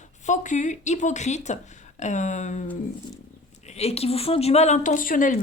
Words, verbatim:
faux cul, hypocrites, euh, et qui vous font du mal intentionnellement.